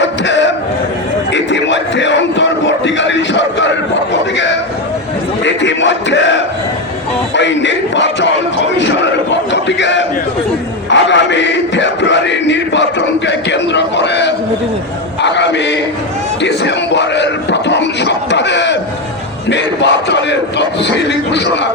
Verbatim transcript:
ইতিমধ্যে অন্তর্বর্তীকালীন সরকারের পক্ষ থেকে ইতিমধ্যে ওই নির্বাচন কমিশনের পক্ষ থেকে আগামী ফেব্রুয়ারির নির্বাচনকে কেন্দ্র করে আগামী ডিসেম্বরের প্রথম সপ্তাহে নির্বাচনের তফসিল ঘোষণা